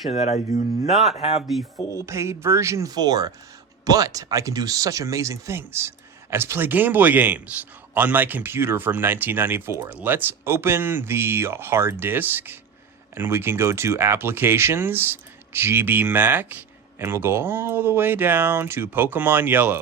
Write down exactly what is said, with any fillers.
that I do not have the full paid version for, but I can do such amazing things as play Game Boy games on my computer from nineteen ninety-four. Let's open the hard disk, and we can go to Applications, G B Mac, and we'll go all the way down to Pokemon Yellow.